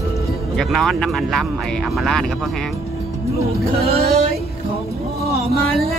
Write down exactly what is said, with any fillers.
อยากนอนน้ำอันลำไอ้อำมาลาเนี่ยก็พอแห้งลูกเคยของพ่อมาแล้ว